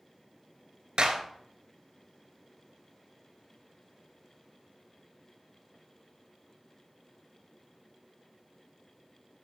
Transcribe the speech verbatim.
(no speech)